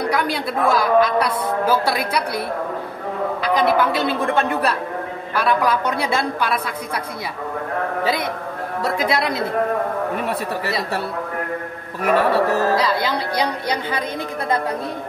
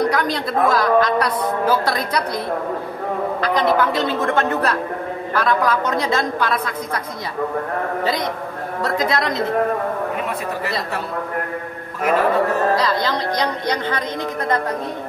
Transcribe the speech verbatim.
Kami yang kedua atas dokter Richard Lee akan dipanggil minggu depan juga, para pelapornya dan para saksi-saksinya. Jadi berkejaran ini. Ini masih terkait ya. tentang penghinaan atau? Ya, yang yang yang hari ini kita datangi